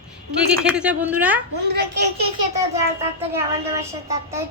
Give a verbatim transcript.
কে কে খেতে চাও বন্ধুরা? বন্ধুরা কে কে খেতে চাও তাড়াতাড়ি আমাদের বাসায় তাড়াতাড়ি